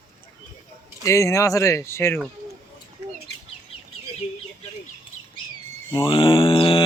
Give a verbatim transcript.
এই হিনে আছে রে শেরু